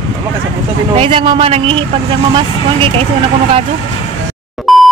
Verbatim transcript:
Mama kasabuto din. Dahil sang mama nangihi pag sang mamas kuan kay kaysa na kuno kadto.